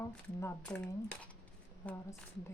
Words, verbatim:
на день. Зараз день.